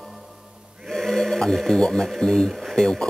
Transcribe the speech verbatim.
I just do what makes me feel